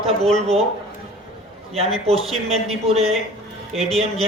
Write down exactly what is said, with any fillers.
কথা বলবো যে আমি পশ্চিম মেদিনীপুরে এডিএম